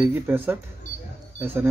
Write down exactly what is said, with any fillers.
पैंसठ ऐसा